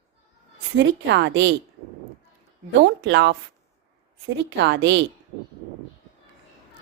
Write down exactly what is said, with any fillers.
சிரிக்காதே. Don't laugh. சிரிக்காதே.